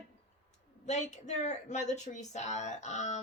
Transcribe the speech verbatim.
like they're Mother Teresa, um